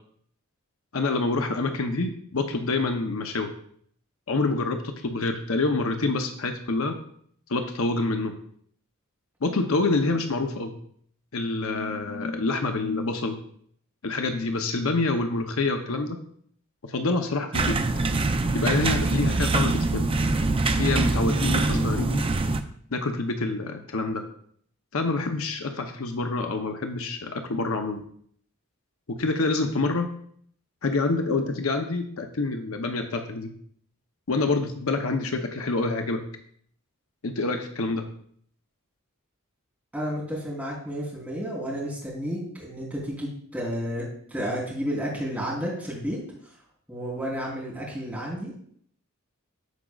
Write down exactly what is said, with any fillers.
أنا لمّا باروح الأماكن دي باطلب دايمًا مشاوي، عمري ما جرّبت أطلب غير تقريبًا مرّتين بس في حياتي كلّها طلبت طواجن منّهم. باطلب طواجن اللي هي مش معروفة أوي، ال اللحمة بالبصل، الحاجات دي، بس البامية والملوخية والكلام ده بافضّلها الصراحة في البيت، يبقى ليها ليها كده طعم بالنسبة لي، هي متعودين واحنا صغيرين ناكل في البيت ال الكلام ده، فما باحبش أدفع فلوس برّه أو ما باحبش آكله برّه عمومًا، وكده، كده لازم في مرّة هاجي عندك أو أنت تيجي عندي تأكّلني البامية بتاعتك دي، وأنا برضه خُد بالك عندي شوية أكل حلو أوي هيعجبك، أنت إيه رأيك في الكلام ده؟ أنا متّفق معاك مية في المية وأنا مستنيك إن أنت تيجي ت ت تجيب الأكل اللي عندك في البيت، و وأنا أعمل الأكل اللي عندي.